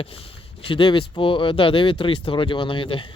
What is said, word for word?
Чи дев'ять триста вроді вона йде.